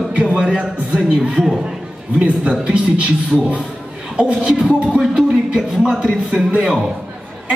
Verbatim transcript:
говорят за него вместо тысячи слов. Он в хип-хоп культуре, как в матрице Нео.